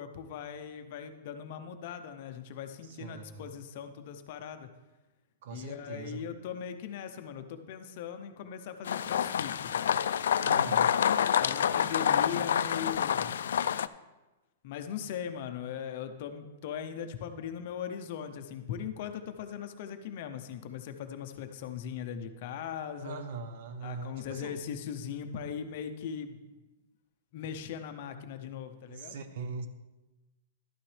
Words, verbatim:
o corpo vai, vai dando uma mudada, né? A gente vai sentindo a Sim, disposição, todas as paradas. com E aí certeza. eu tô meio que nessa, mano. Eu tô pensando em começar a fazer CrossFit. Uhum. É uma academia meio. Mas não sei, mano. é, Eu tô, tô ainda, tipo, abrindo meu horizonte, assim. Por enquanto eu tô fazendo as coisas aqui mesmo, assim. Comecei a fazer umas flexãozinhas dentro de casa, Aham, tá? Com aham. uns Tipo assim, exercíciozinhos pra ir meio que mexer na máquina de novo, tá ligado? sim,